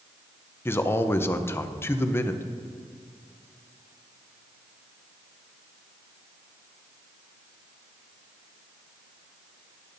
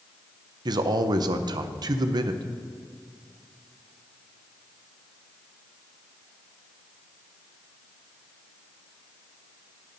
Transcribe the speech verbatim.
He's always on time, to the minute.